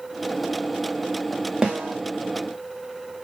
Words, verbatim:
(no speech)